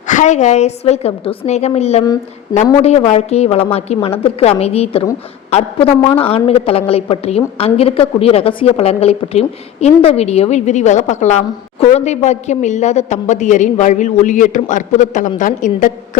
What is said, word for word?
Hi guys, welcome to ஸ்நேகம் இல்லம். நம்முடைய வாழ்க்கையை வளமாக்கி மனதிற்கு அமைதியை தரும் அற்புதமான ஆன்மீக தலங்களை பற்றியும் அங்கிருக்கக்கூடிய ரகசிய பலன்களை பற்றியும் இந்த வீடியோவில் விரிவாக பார்க்கலாம். குழந்தை பாக்கியம் இல்லாத தம்பதியரின் வாழ்வில் ஒளியேற்றும் அற்புத தலம்தான் இந்த